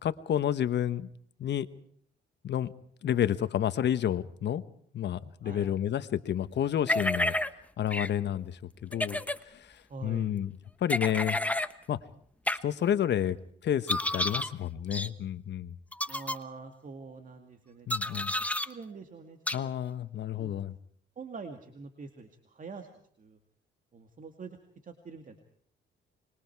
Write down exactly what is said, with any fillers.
過去の自分にのレベルとか、まあ、それ以上の、まあ、レベルを目指してっていう、まあ、向上心の表れなんでしょうけど、うはい。ん、やっぱりね、まあ、人それぞれペースってありますもんね。うんうん。まあ、そうなんですよね。うんうん。来てるんでしょうね。ちょっと、ああ、なるほど。本来の自分のペースよりちょっと早足でちょっと、もうその、それで欠けちゃってるみたいな